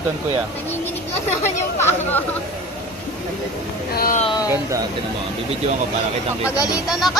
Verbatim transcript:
Doon, kuya. Nanginginig lang naman yung paa ko. Oh. Ganda. Tinan mo. Bibidyoan ko para kitang kita. Pagalitan ako.